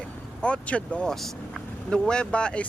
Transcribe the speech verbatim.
eight dos, Nueva